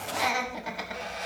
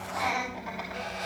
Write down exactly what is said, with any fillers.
(no speech)